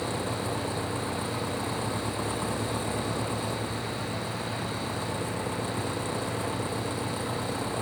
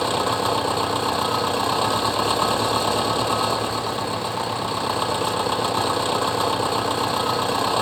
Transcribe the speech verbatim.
(no speech)